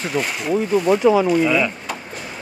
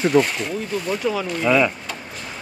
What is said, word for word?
수도 없고. 오이도 멀쩡한 오이네. 네.